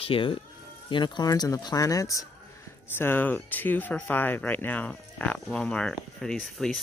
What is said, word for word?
cute. Unicorns and the planets. So two for five right now at Walmart for these fleece